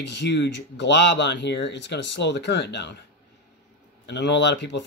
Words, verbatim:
huge glob on here, it's going to slow the current down. And I know a lot of people